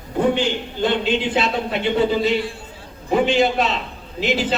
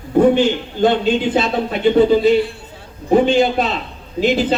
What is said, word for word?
భూమిలో నీటి శాతం తగ్గిపోతుంది. భూమి యొక్క నీటి